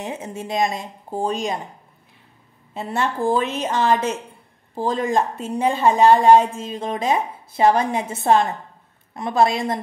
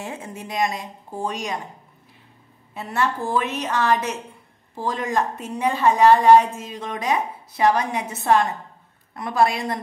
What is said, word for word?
എന്തിൻ്റെയാണ്? കോഴിയാണ്. എന്നാൽ കോഴി, ആട് പോലുള്ള തിന്നൽ ഹലാലായ ജീവികളുടെ ശവം നജസാണ്. നമ്മൾ പറയുന്നുണ്ട്